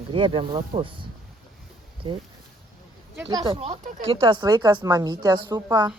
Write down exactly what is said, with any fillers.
Griebiam lapus. Taip. Kita, kitas vaikas mamytę supa.